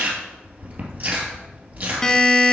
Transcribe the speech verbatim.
(no speech)